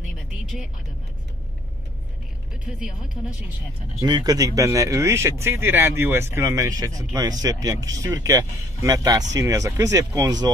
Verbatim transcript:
Német dé dzsé Adam Max. Üdvözli a hatvanas és hetvenes. Működik benne ő is, egy cé dé rádió, ez különben is egy nagyon szép ilyen kis szürke, metál színű ez a középkonzol.